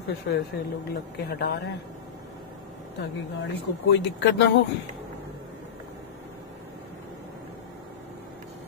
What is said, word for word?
इस वजह से लोग लग के हटा रहे हैं ताकि गाड़ी को कोई दिक्कत ना हो।